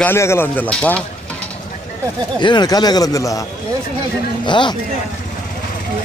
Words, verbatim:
ಖಾಲಿ ಆಗಲ್ಲ ಅಂದಲ್ಲಪ್ಪ, ಏನೇನು ಖಾಲಿ ಆಗಲ್ಲ ಅಂದಿಲ್ಲ.